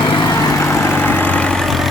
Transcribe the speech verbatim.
(no speech)